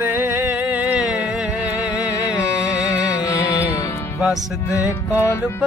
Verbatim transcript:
वास्ते कौल